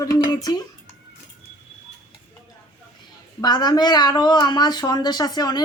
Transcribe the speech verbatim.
করে নিয়েছি। বাদামের আরও আমার সন্দেশ আছে অনেক